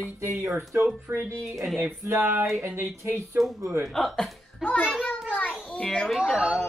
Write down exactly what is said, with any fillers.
They are so pretty and they fly and they taste so good. Oh, oh I know what. Here we go.